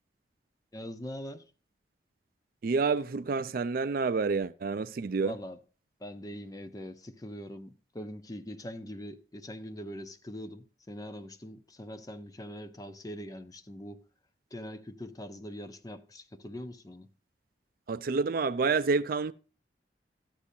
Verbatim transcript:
Yağız ne haber? İyi abi Furkan senden ne haber ya? Ya nasıl gidiyor? Valla ben de iyiyim, evde sıkılıyorum. Dedim ki geçen gibi geçen gün de böyle sıkılıyordum. Seni aramıştım. Bu sefer sen mükemmel bir tavsiyeyle gelmiştin. Bu genel kültür tarzında bir yarışma yapmıştık. Hatırlıyor musun onu? Hatırladım abi bayağı zevk almıştım